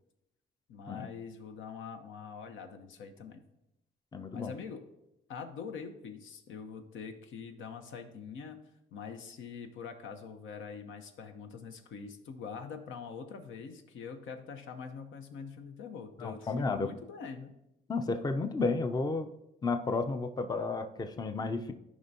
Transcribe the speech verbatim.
Mas vou dar uma, uma olhada nisso aí também. É, é muito Mas, bom. amigo, adorei o quiz. Eu vou ter que dar uma saidinha, mas se por acaso houver aí mais perguntas nesse quiz, tu guarda para uma outra vez que eu quero testar mais meu conhecimento de filme de terror. Não, Tu foi combinado. muito Eu- bem. Não, você foi muito bem. Eu vou, na próxima, eu vou preparar questões mais difíceis.